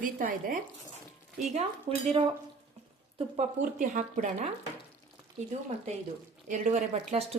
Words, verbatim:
ಉರಿತಾ ಇದೆ. ಈಗ ಉಳಿದಿರೋ ತುಪ್ಪ ಪೂರ್ತಿ ಹಾಕ್ಬಿಡೋಣ. ಇದು ಮತ್ತು ಇದು ಎರಡೂವರೆ ಬಟ್ಲಷ್ಟು